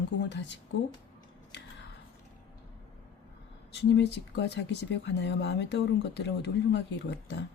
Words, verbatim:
공을 다 짓고 주님의 집과 자기 집에 관하여 마음에 떠오른 것들을 모두 훌륭하게 이루었다.